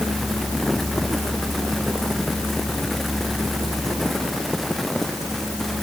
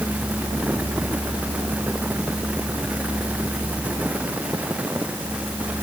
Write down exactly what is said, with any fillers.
(no speech)